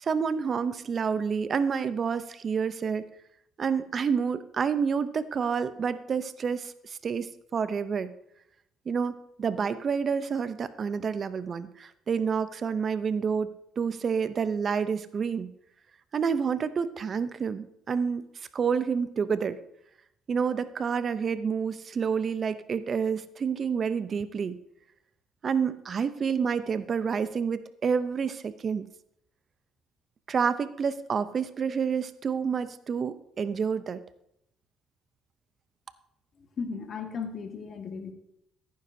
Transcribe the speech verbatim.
Someone honks loudly and my boss hears it and I mute, I mute the call but the stress stays forever. You know, the bike riders are the another level one. They knocks on my window to say the light is green and I wanted to thank him and scold him together. You know, the car ahead moves slowly like it is thinking very deeply and I feel my temper rising with every second. Traffic plus office pressure is too much to endure that. I completely agree with